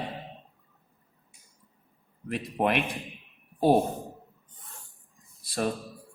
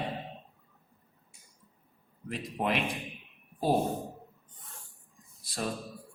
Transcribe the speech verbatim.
with point O. So